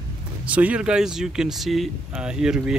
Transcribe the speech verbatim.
So here guys, you can see uh, here we